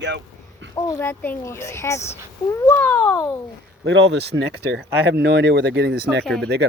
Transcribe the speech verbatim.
Go. Oh, that thing looks Yikes. heavy. Whoa! Look at all this nectar. I have no idea where they're getting this nectar, okay. but they got